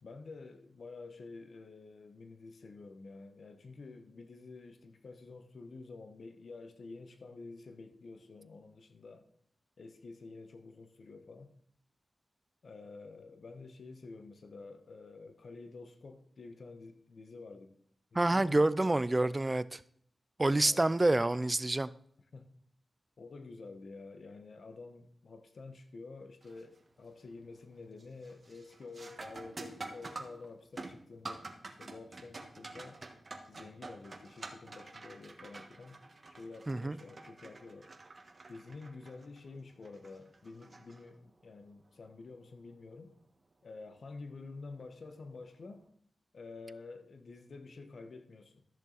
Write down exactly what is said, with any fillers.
Ben de bayağı şey e, mini dizi seviyorum yani. Yani çünkü bir dizi işte birkaç sezon sürdüğü zaman be- ya işte yeni çıkan bir dizi ise bekliyorsun. Onun dışında eski ise yine çok uzun sürüyor falan. Ee, ben de şeyi seviyorum mesela e, Kaleidoskop diye bir tane dizi, dizi vardı. Ha ha, İzledin mi gördüm onu, bilmiyorum. gördüm, evet. O listemde, ya onu izleyeceğim. O da güzeldi ya. Yani adam hapisten çıkıyor. İşte hapse girmesinin nedeni eski o orta, orta adam hapisten çıktığında işte bu hapisten çıktığında zengin oluyor. İşte şirketin başında oluyor falan filan. Şey Hı yapıyorlar hı. sonra tekrarlıyorlar. Dizinin güzelliği şeymiş bu arada. Bilmi, bilmi- yani sen biliyor musun bilmiyorum. Ee, hangi bölümden başlarsan başla ee, dizide bir şey kaybetmiyorsun.